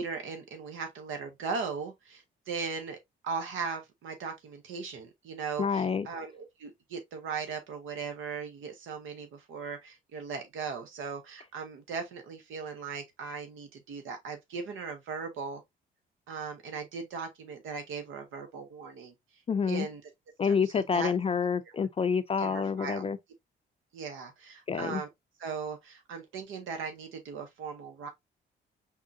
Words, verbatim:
her and and we have to let her go, then I'll have my documentation, you know, Right. um, you get the write-up or whatever, you get so many before you're let go. So I'm definitely feeling like I need to do that. I've given her a verbal, um, and I did document that I gave her a verbal warning Mhm. in the And system, you so put that in that's her employee in file her or file. whatever? Y Yeah, Good. um, so I'm thinking that I need to do a formal